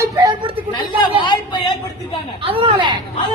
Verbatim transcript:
வாய்ப்பை ஏற்படுத்தி அதனால